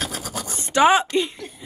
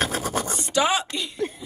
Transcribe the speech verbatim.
Stop.